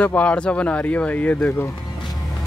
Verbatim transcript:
पहाड़ सा बना रही है भाई, ये देखो।